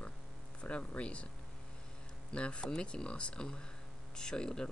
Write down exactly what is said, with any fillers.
for whatever reason. Now for Mickey Mouse, I'm going to show you a little